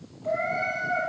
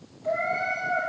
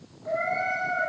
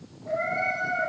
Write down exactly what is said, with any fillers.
(no speech)